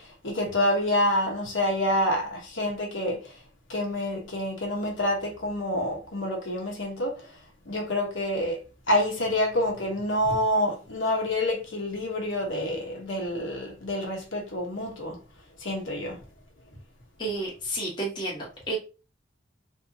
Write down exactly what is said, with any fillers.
y que todavía, no sé, haya gente que, que, me, que, que no me trate como, como lo que yo me siento, yo creo que ahí sería como que no, no habría el equilibrio de, del, del respeto mutuo, siento yo. Eh, sí, te entiendo. Eh,